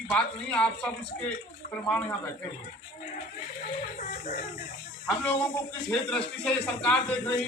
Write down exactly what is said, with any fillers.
बात नहीं, आप सब इसके प्रमाण यहाँ बैठे हुए। हम लोगों को किस हेतु दृष्टि से सरकार देख रही है